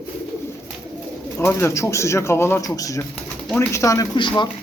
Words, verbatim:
Abiler çok sıcak, havalar çok sıcak. on iki tane kuş var.